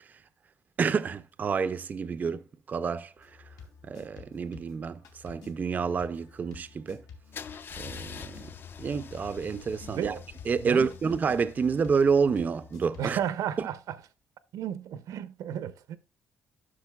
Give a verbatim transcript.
Ailesi gibi görüp bu kadar e, ne bileyim ben sanki dünyalar yıkılmış gibi. E, evet abi enteresan. Ve Yani e- on erozyonu kaybettiğimizde böyle olmuyordu. Evet.